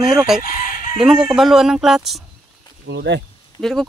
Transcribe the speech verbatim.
Miro kay di man ko kabaluan ng clutch. Gulod eh. Dili ko